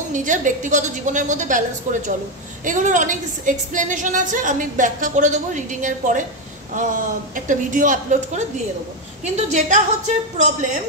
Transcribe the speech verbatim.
নিজের ব্যক্তিগত জীবনের মধ্যে ব্যালেন্স করে চলো। এগুলোর অনেক এক্সপ্লেনেশন আছে, আমি ব্যাখ্যা করে দেবো রিডিংয়ের পরে, একটা ভিডিও আপলোড করে দিয়ে দেবো। কিন্তু যেটা হচ্ছে প্রবলেম,